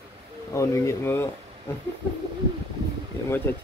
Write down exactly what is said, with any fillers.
ôn nghiệm mơ nghiệm mơ cho